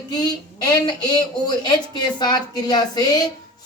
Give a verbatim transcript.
की N A O H के साथ क्रिया से